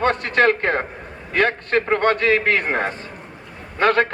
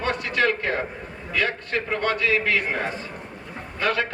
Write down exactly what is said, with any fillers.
Właścicielkę, jak się prowadzi jej biznes. Narzeka